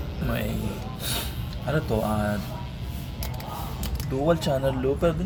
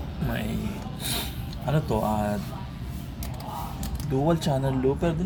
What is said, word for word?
may ano to, uh, dual channel looper din